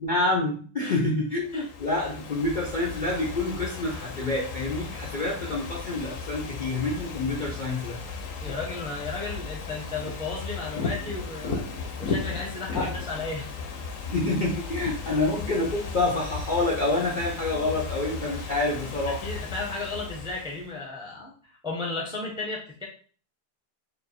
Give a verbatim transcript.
نعم. لأ الكمبيوتر ساينس ده بيكون قسم في حاسبات فاهمني، حاسبات بتنقسم لأقسام كتير منهم كمبيوتر ساينس ده. يا راجل يا راجل انت انت بتبوظ لي معلوماتي و- وشكلك عايز تضحك الناس عليا. أنا ممكن أكون صححها لك أو أنا فاهم حاجة غلط أو أنت مش عارف بصراحة. اكيد انت فاهم حاجه غلط ازاي يا كريم؟ آه، امال الاقسام التانيه بتتكلم